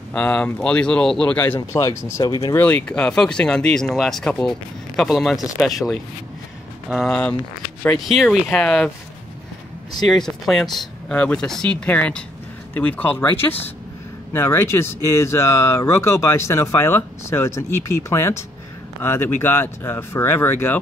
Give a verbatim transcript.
Um, all these little little guys and plugs, and so we've been really uh, focusing on these in the last couple couple of months, especially. Um, right here we have a series of plants uh, with a seed parent that we've called Righteous. Now, Righteous is uh, Rocco by Stenophylla, so it's an E P plant uh, that we got uh, forever ago.